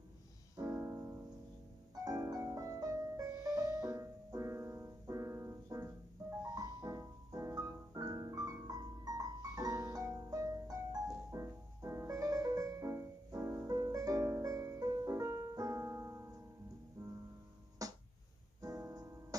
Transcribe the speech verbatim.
(no speech)